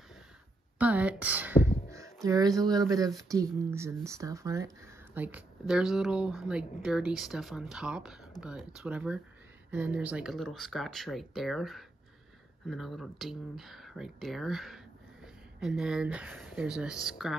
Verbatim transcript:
But there is a little bit of dings and stuff on it. Like, there's a little, like, dirty stuff on top, but it's whatever. And then there's, like, a little scratch right there. And then a little ding right there. And then there's a scratch